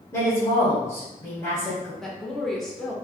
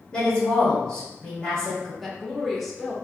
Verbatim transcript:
Let his walls be massive, that glorious belt